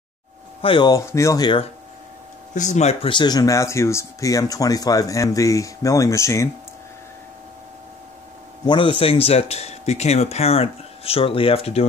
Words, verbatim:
Hi all, Neil here. This is my Precision Matthews P M twenty-five M V milling machine. One of the things that became apparent shortly after doing